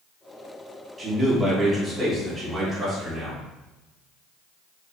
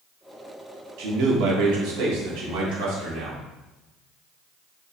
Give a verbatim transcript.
She knew by Rachel's face that she might trust her now.